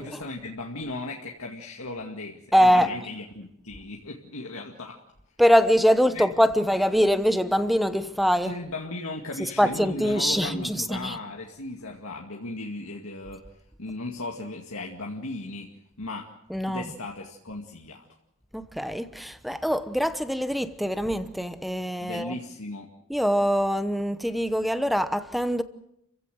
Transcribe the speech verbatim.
Giustamente il bambino non è che capisce l'olandese, eh, anche gli adulti in realtà. Però dici adulto un po' ti fai capire, invece il bambino che fai? Il bambino non Si capisce nulla, spazientisce, non giustamente. giocare, si si arrabbia, quindi eh, eh, non so se, se hai bambini, ma No. d'estate è sconsigliato. Ok. Beh, oh, grazie delle dritte, veramente. Eh, Bellissimo. io mm, ti dico che allora attendo